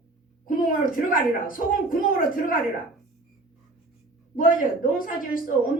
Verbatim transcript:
구멍으로 들어가리라. 소금 구멍으로 들어가리라. 뭐죠? 농사 지을 수 없는